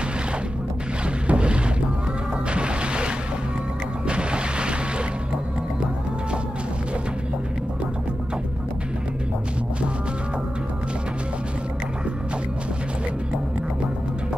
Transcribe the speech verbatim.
(no speech)